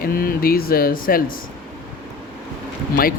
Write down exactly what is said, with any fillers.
in these uh, cells. Micro